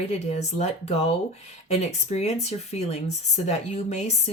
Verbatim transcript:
it is, let go and experience your feelings so that you may soon